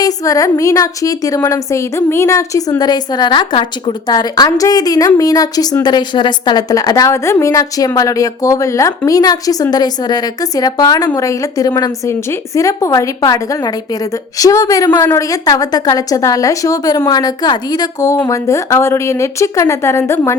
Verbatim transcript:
சுந்தரேஸ்வரர் மீனாட்சியை திருமணம் செய்து மீனாட்சி சுந்தரேஸ்வரரா காட்சி கொடுத்தாரு. அன்றைய தினம் மீனாட்சி சுந்தரேஸ்வரர் ஸ்தலத்துல, அதாவது மீனாட்சி அம்பாளுடைய கோவில்ல மீனாட்சி சுந்தரேஸ்வரருக்கு சிறப்பான முறையில திருமணம் செஞ்சு சிறப்பு வழிபாடுகள் நடைபெறுது. சிவபெருமானுடைய தவத்தை கலைச்சதால சிவபெருமானுக்கு அதீத கோபம் வந்து அவருடைய நெற்றிக்கண்ணை திறந்து